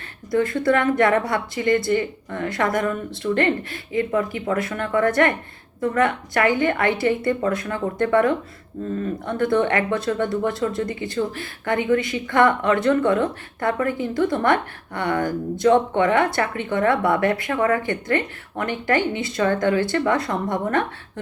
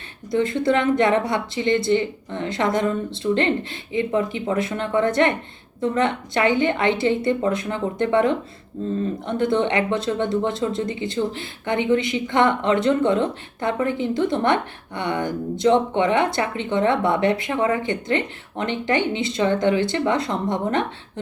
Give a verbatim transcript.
তো সুতরাং যারা ভাবছিলে যে সাধারণ স্টুডেন্ট এরপর কি পড়াশোনা করা যায়, তোমরা চাইলে আইটিআইতে পড়াশোনা করতে পারো। অন্তত এক বছর বা দু বছর যদি কিছু কারিগরি শিক্ষা অর্জন করো, তারপরে কিন্তু তোমার জব করা, চাকরি করা বা ব্যবসা করার ক্ষেত্রে অনেকটাই নিশ্চয়তা রয়েছে বা সম্ভাবনা